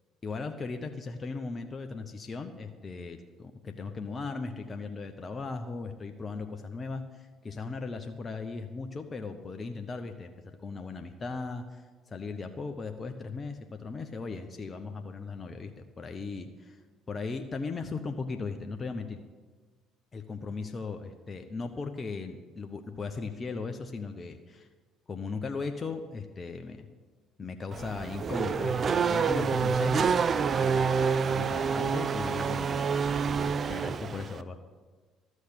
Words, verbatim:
Igual aunque ahorita quizás estoy en un momento de transición, este, como que tengo que mudarme, estoy cambiando de trabajo, estoy probando cosas nuevas. Quizás una relación por ahí es mucho, pero podría intentar, ¿viste? Empezar con una buena amistad, salir de a poco, después de tres meses, cuatro meses, oye, sí, vamos a ponernos de novio, ¿viste? Por ahí, por ahí también me asusta un poquito, ¿viste? No te voy a mentir. El compromiso, este, no porque lo, lo pueda ser infiel o eso, sino que como nunca lo he hecho, este, me, me causa incomodidad. Por eso, papá.